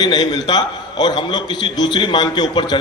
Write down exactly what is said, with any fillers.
नहीं मिलता और हम लोग किसी दूसरी मांग के ऊपर चढ़